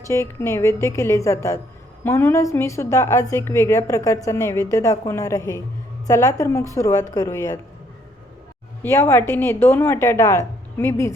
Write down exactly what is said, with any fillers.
चे एक नैवेद्य केले जातात. म्हणूनच मी सुद्धा आज एक वेगळ्या प्रकारचा नैवेद्य दाखवणार आहे. चला तर मग सुरुवात करूयात. या वाटीने दोन वाट्या डाळ मी भिज